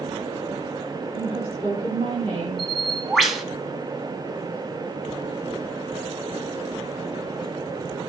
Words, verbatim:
You have spoken my name.